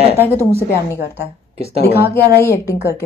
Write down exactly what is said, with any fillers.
पता है कि तू मुझसे प्यार नहीं करता है। दिखा क्या रहा है एक्टिंग करके।